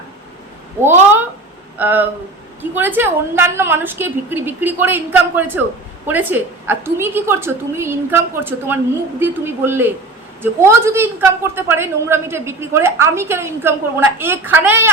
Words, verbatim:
ও কি করেছে, অন্যান্য মানুষকে বিক্রি বিক্রি করে ইনকাম করেছে করেছে আর তুমি কি করছো, তুমি ইনকাম করছো। তোমার মুখ দিয়ে তুমি বললে যে ও যদি ইনকাম করতে পারে নোংরামিটা বিক্রি করে, আমি কেন ইনকাম করবো না। এখানেই